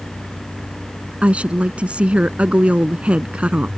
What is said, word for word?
I should like to see her ugly old head cut off.